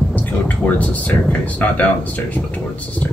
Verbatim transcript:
Let's go towards the staircase, not down the stairs, but towards the stairs.